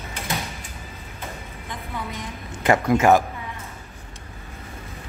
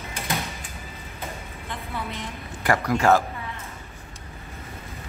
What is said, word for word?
That's moment ครับคุณครับ